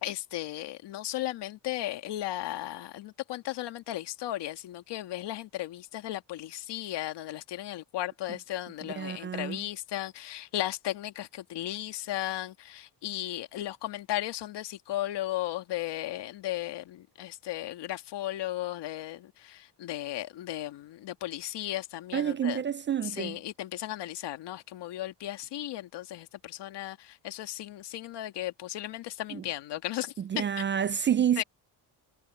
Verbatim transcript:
este, no solamente la, no te cuenta solamente la historia, sino que ves las entrevistas de la policía, donde las tienen en el cuarto este, donde los Ya. entrevistan, las técnicas que utilizan, y los comentarios son de psicólogos, de, de este, grafólogos, de, de, de, mm, de policías también, Oye, qué donde sí, interesante. y te empiezan a analizar, ¿no? Es que movió el pie así, entonces esta persona eso es sin- signo de que posiblemente está mintiendo, que no sé. Ya, sí,